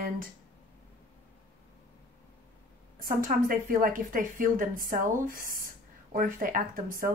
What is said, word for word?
and sometimes they feel like if they feel themselves or if they act themselves